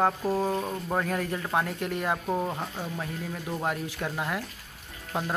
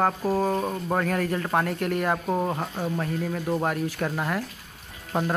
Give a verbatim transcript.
आपको बढ़िया रिजल्ट पाने के लिए आपको महीने में दो बार यूज करना है। पंद्रह